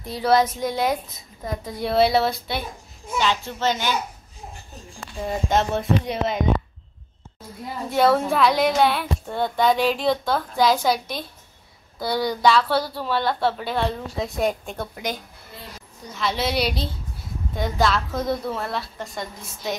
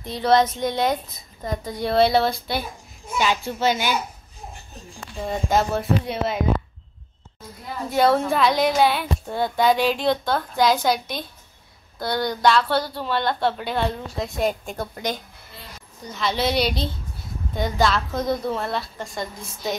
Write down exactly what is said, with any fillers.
दीड वाजलेले आहेत तर आता जेवायला बसतोय. चाचू पण आहे तर आता बसू जेवायला. जेवण झालेलं आहे तर आता रेडी होतो जायसाठी. तर दाखवतो तुम्हाला कपडे घालून कसे आहेत ते कपडे. झालोय रेडी तर दाखवतो तुम्हाला कसा दिसतंय.